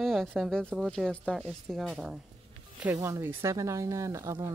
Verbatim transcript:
Yes, Invisible J S Dart Estigator. Okay, one will be seven ninety-nine, the other one